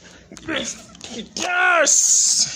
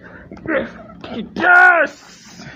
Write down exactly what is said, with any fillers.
Yes!